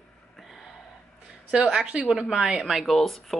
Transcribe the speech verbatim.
So actually one of my, my goals for